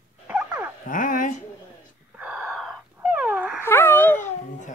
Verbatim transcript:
Hi. Hi.